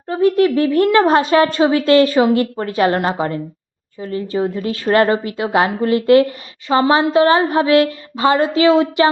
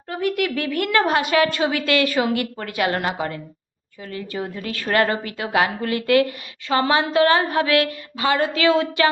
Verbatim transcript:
প্রভৃতি বিভিন্ন ভাষার ছবিতে সঙ্গীত পরিচালনা করেন। সলিল চৌধুরী সুরারোপিত গানগুলিতে সমান্তরালভাবে ভারতীয় উচ্চাঙ্গ